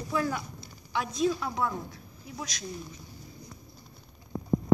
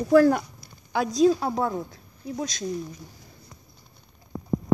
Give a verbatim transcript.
Буквально один оборот и больше не нужно.